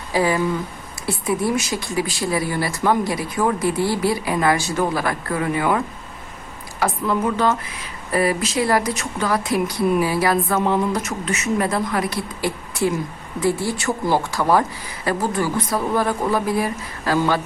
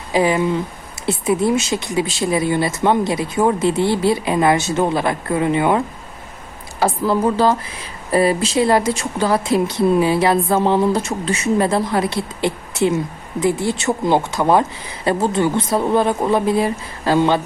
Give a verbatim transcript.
e, istediğim şekilde bir şeyleri yönetmem gerekiyor dediği bir enerjide olarak görünüyor. Aslında burada e, bir şeylerde çok daha temkinli, yani zamanında çok düşünmeden hareket ettim dediği çok nokta var. E, bu duygusal olarak olabilir, e, maddi